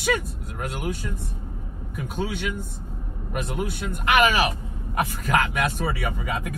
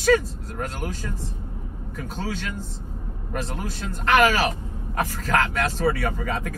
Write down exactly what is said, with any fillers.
Is it resolutions? Conclusions? Resolutions? I don't know. I forgot. Mass Sortie, I forgot. I think